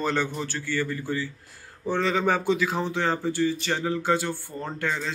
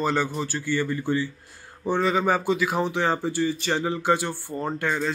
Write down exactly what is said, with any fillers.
अलग हो चुकी है बिल्कुल ही। और अगर मैं आपको दिखाऊं तो यहाँ पे जो चैनल का जो फॉन्ट है